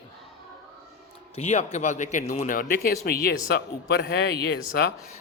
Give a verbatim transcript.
तो ये आपके पास देखें नून है, और देखें इसमें ये हिस्सा ऊपर है, ये हिस्सा